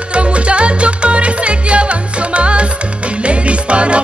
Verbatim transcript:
Otro muchacho parece que avanzó más y le dispara.